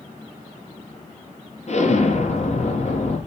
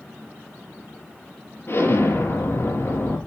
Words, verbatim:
(no speech)